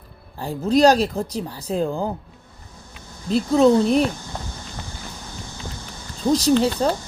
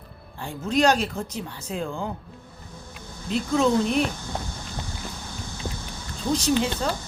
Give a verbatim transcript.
아이, 무리하게 걷지 마세요. 미끄러우니 조심해서